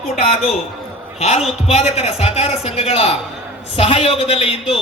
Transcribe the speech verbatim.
ಹಾಗೂ ಹಾಲು ಉತ್ಪಾದಕರ ಸಹಕಾರ ಸಂಘಗಳ ಸಹಯೋಗದಲ್ಲಿ ಇಂದು